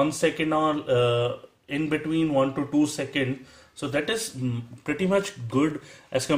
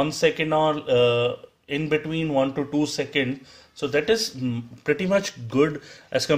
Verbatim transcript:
one second or uh, in between one to two seconds. So that is pretty much good as compared